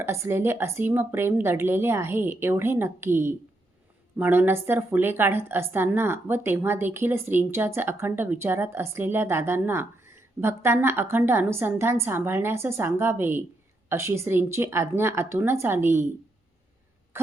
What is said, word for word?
असलेले असीम प्रेम दडलेले आहे एवढे नक्की. म्हणूनच तर फुले काढत असताना व तेव्हा देखील श्रींच्याच अखंड विचारात असलेल्या दादांना भक्तांना अखंड अनुसंधान सांभाळण्यास सांगावे अशी श्रींची आज्ञा आतूनच आली.